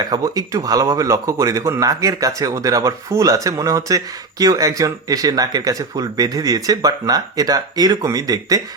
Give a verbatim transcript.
দেখাবো, একটু ভালোভাবে লক্ষ্য করে দেখুন নাকের কাছে ওদের আবার ফুল আছে, মনে হচ্ছে কেউ একজন এসে নাকের কাছে ফুল বেঁধে দিয়েছে, বাট না, এটা এরকমই দেখতে।